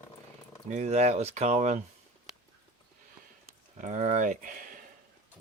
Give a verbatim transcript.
Knew that was coming. Alright.